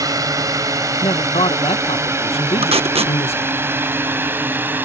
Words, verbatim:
Never thought of that complication, did you, in this